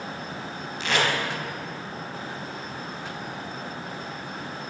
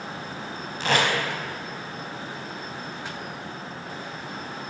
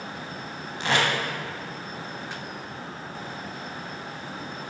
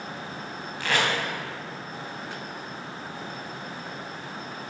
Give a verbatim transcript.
(no speech)